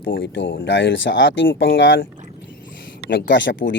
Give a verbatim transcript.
po ito dahil sa ating panggal nagkasya po dito.